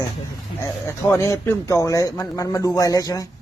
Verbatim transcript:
ท่อนี้ให้ปลื้มจองเลยมันมันมาดูไวเลยใช่ไหม